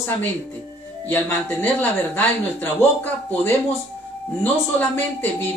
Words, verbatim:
Y al mantener la verdad en nuestra boca, podemos no solamente vivir